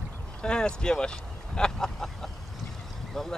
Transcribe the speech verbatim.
Śpiewasz.